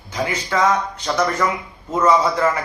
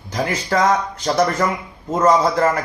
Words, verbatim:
Dhanishta Shatabhisham Purva Bhadra